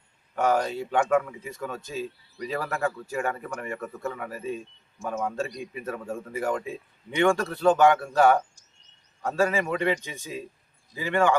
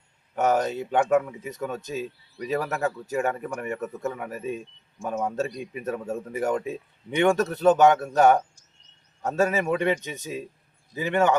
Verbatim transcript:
ఈ ప్లాట్ఫామ్కి తీసుకొని వచ్చి విజయవంతంగా కృషి చేయడానికి మనం ఈ యొక్క చుక్కలను అనేది మనం అందరికీ ఇప్పించడం జరుగుతుంది. కాబట్టి మీ వంతు కృషిలో భాగంగా అందరినీ మోటివేట్ చేసి దీని మీద